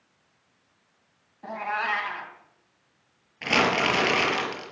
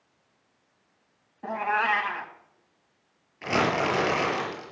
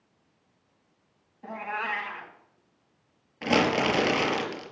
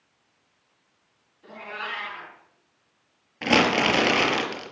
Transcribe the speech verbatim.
(no speech)